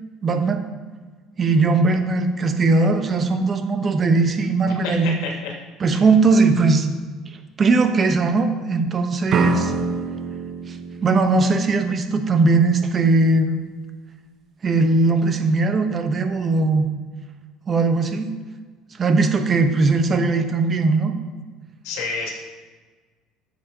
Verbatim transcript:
Batman y John Bell, el castigador, o sea, son dos mundos de D C y Marvel ahí, pues juntos y pues, pues yo digo que esa, ¿no? Entonces, bueno, no sé si has visto también este, El Hombre Sin Miedo, Daredevil o, o algo así. O sea, has visto que pues él salió ahí también, ¿no? Sí,